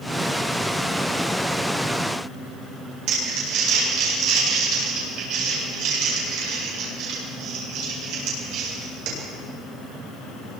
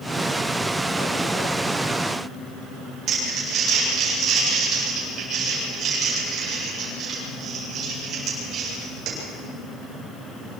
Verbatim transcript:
(no speech)